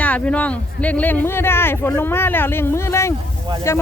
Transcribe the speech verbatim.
พี่น้องเร่งเร่งมือได้ฝนลงมาแล้วเร่งมือเลย